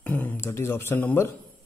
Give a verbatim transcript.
That is option number